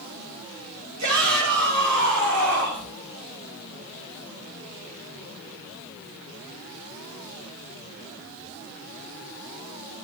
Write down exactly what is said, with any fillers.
(no speech)